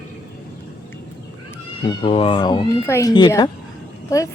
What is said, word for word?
Wow কি এটা?